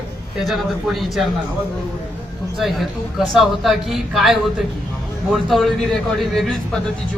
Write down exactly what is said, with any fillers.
त्याच्यानंतर कोणी विचारणार तुमचा हेतू कसा होता की काय होतं की बोलता वेळी रेकॉर्डिंग वेगळीच पद्धतीची